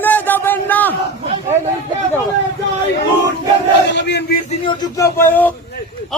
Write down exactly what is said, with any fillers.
যাবেন না বিএনপির সিনিয়র যুগ্ম আহ্বায়ক